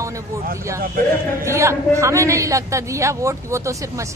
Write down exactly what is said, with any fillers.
ने वोट दिया दिया हमें नहीं लगता दिया वोट, वो तो सिर्फ